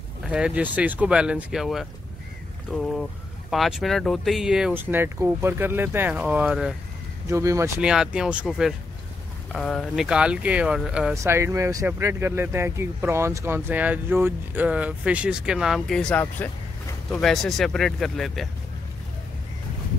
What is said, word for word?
है जिससे इसको बैलेंस किया हुआ है। तो पाँच मिनट होते ही ये उस नेट को ऊपर कर लेते हैं और जो भी मछलियाँ आती हैं उसको फिर आ, निकाल के और आ, साइड में सेपरेट कर लेते हैं कि प्रॉन्स कौन से हैं, जो फिशेस के नाम के हिसाब से तो वैसे सेपरेट कर लेते हैं।